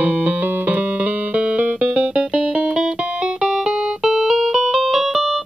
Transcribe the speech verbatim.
(no speech)